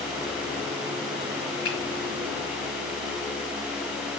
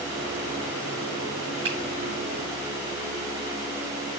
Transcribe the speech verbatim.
(no speech)